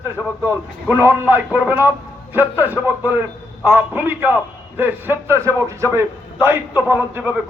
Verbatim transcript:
স্বেচ্ছাসেবক দল কোনো অন্যায় করবে না। স্বেচ্ছাসেবক দলের ভূমিকা যে স্বেচ্ছাসেবক হিসাবে দায়িত্ব পালন যেভাবে